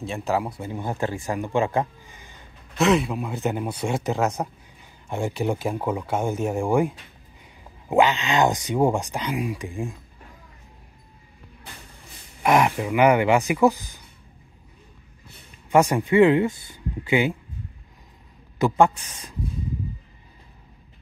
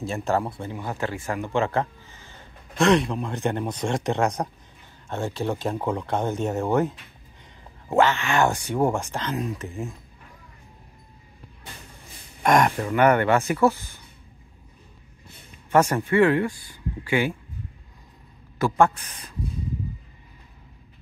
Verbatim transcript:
Ya entramos, venimos aterrizando por acá. Ay, vamos a ver si tenemos suerte, raza. A ver qué es lo que han colocado el día de hoy. ¡Wow! Sí hubo bastante, ¿eh? Ah, pero nada de básicos. Fast and Furious. Ok. Tupacs.